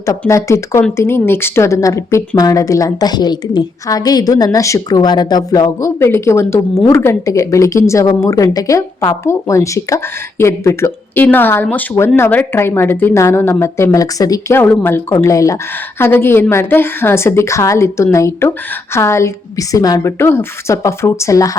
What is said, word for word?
ತಪ್ಪನ್ನ ತಿದ್ಕೊಂತೀನಿ, ನೆಕ್ಸ್ಟ್ ಅದನ್ನ ರಿಪೀಟ್ ಮಾಡೋದಿಲ್ಲ ಅಂತ ಹೇಳ್ತೀನಿ. ಹಾಗೆ ಇದು ನನ್ನ ಶುಕ್ರವಾರದ ವ್ಲಾಗು. ಬೆಳಿಗ್ಗೆ ಒಂದು ಮೂರು ಗಂಟೆಗೆ ಬೆಳಗಿನ ಜಾವ ಮೂರು ಗಂಟೆಗೆ ಪಾಪು ವಂಶಿಕ ಎದ್ಬಿಟ್ಲು. ಇನ್ನು ಆಲ್ಮೋಸ್ಟ್ ಒನ್ ಅವರ್ ಟ್ರೈ ಮಾಡಿದ್ವಿ ನಾನು ನಮ್ಮ ಅತ್ತೆ ಮಲಗ್ಸೋದಕ್ಕೆ, ಅವಳು ಮಲ್ಕೊಂಡ್ಲೇ ಇಲ್ಲ. ಹಾಗಾಗಿ ಏನು ಮಾಡಿದೆ, ಸದ್ಯಕ್ಕೆ ಹಾಲಿತ್ತು ನೈಟು, ಹಾಲು ಬಿಸಿ ಮಾಡಿಬಿಟ್ಟು ಸ್ವಲ್ಪ ಫ್ರೂಟ್ಸ್ ಎಲ್ಲ